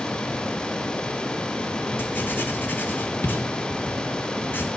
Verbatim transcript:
(no speech)